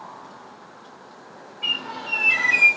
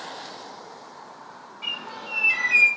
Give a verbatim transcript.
(no speech)